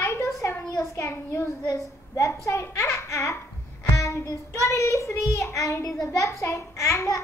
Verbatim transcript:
five to seven years can use this website and an app, and it is totally free, and it is a website and an